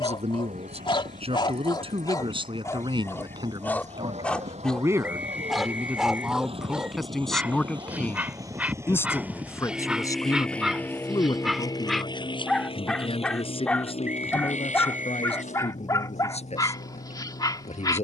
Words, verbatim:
of the mules jerked a little too vigorously at the rein of the tender-mouthed donkey, who reared and emitted a loud, protesting snort of pain. Instantly, Fritz, with a scream of anger, flew at the bulky archers and began to assiduously pummel that surprised freebooter with his fist. But he was